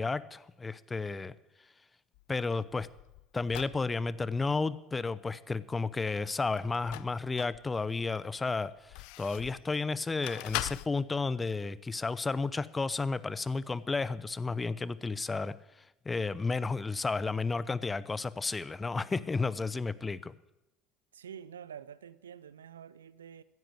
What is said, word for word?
React, este, pero pues también le podría meter Node, pero pues como que, sabes, más, más React todavía, o sea, todavía estoy en ese, en ese punto donde quizá usar muchas cosas me parece muy complejo, entonces más bien quiero utilizar eh, menos, sabes, la menor cantidad de cosas posibles, ¿no? No sé si me explico. Sí, no, la verdad te entiendo, es mejor ir de